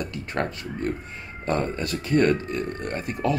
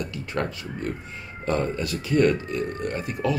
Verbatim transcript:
detracts from you. Uh, as a kid, I think all